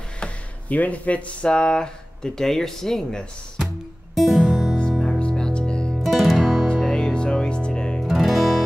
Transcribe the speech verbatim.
even if it's uh, the day you're seeing this.